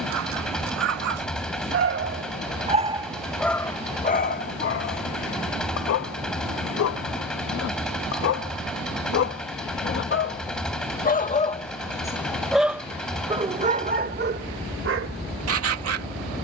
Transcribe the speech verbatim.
(no speech)